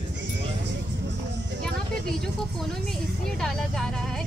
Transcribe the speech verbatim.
यहाँ पे बीजों को कोनों में इसलिए डाला जा रहा है